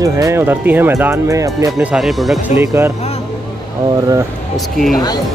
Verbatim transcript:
जो है उतरती हैं मैदान में अपने अपने सारे प्रोडक्ट्स लेकर और उसकी